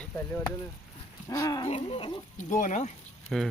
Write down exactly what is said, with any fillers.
पहले वाले ना दो ना